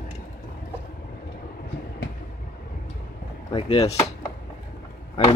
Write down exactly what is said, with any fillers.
like this.